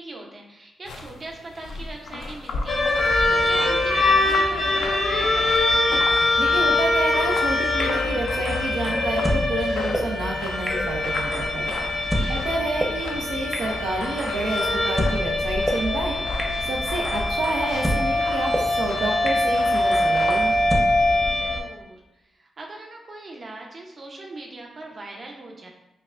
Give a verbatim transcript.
ही होते हैं या छोटे अस्पताल की वेबसाइट ही मिलती है तो क्या इनकी देखिए होता क्या है ना, छोटी क्लिनिक की वेबसाइट की जानकारी पर तुरंत भरोसा ना करना ही फायदेमंद होता है। बेहतर है कि उसे सरकारी या बड़े अस्पताल की वेबसाइट से मिलाएं। सबसे अच्छा है ऐसे में कि आप सौ डॉक्टर से ही सीधा सलाह लें। जरूर। अगर है ना कोई इलाज सोशल मीडिया पर वायरल हो जाए